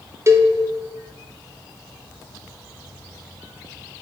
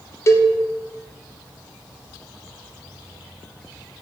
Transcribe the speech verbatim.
(no speech)